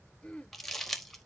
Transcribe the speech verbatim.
(no speech)